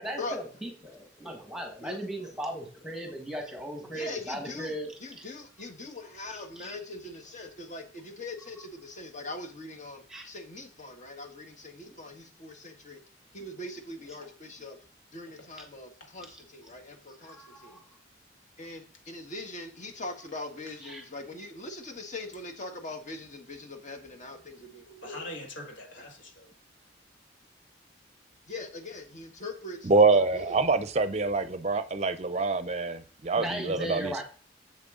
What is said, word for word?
That's a peak, though. I'm not gonna lie. Imagine being the father's crib and you got your own crib yeah, inside the crib. You do, you do have mansions in a sense, because like if you pay attention to the saints, like I was reading um Saint Nephon, right? I was reading Saint Nephon. He's fourth century. He was basically the archbishop during the time of Constantine, right? Emperor Constantine. And in his vision, he talks about visions. Like when you listen to the saints when they talk about visions and visions of heaven and how things are being. But how do you interpret that passage, though? Yeah, again, he interprets. Boy, I'm about to start being like LeBron, like LeBron, man. Y'all be loving all these.